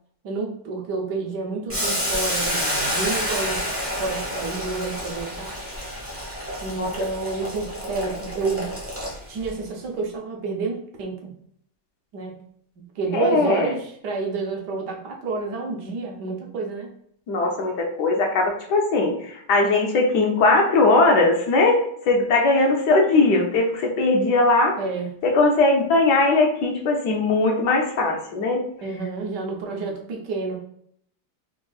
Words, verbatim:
Eu não porque eu perdia muito tempo fora, muito tempo fora do país, não ia aproveitar. Então, eu, eu tinha a sensação que eu estava perdendo tempo, né? Porque duas é. horas para ir, duas horas para voltar, quatro horas ao dia, muita coisa, né? Nossa, muita coisa. Acaba, tipo assim, a gente aqui em quatro horas, né? Você tá ganhando o seu dia. O tempo que você perdia lá, é. você consegue ganhar ele aqui, tipo assim, muito mais fácil, né? Uhum, já no projeto pequeno.